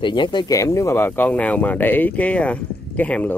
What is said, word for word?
Thì nhắc tới kẽm, nếu mà bà con nào mà để ý cái cái hàm lượng